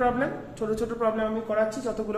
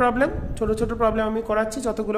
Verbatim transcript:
problem ছোট ছোট problem আমি করাচ্ছি যতগুলো